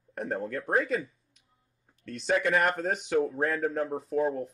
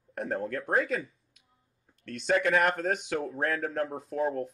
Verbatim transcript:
and then we'll get breaking. The second half of this, so random number four will